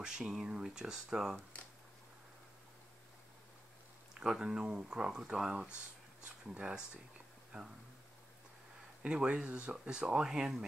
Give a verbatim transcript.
machine. We just uh, got a new crocodile. It's, it's fantastic. Um, anyways, it's, it's all handmade.